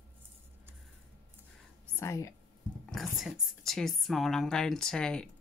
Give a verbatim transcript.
So because it's too small, I'm going to